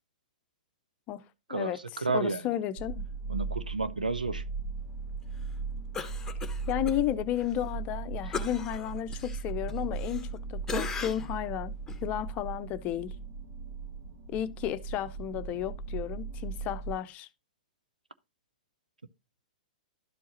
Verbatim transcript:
Of, Galatasaray evet, kırar orası yani. öyle canım. Ondan kurtulmak biraz zor. Yani yine de benim doğada ya hem hayvanları çok seviyorum ama en çok da korktuğum hayvan yılan falan da değil. İyi ki etrafımda da yok diyorum. Timsahlar.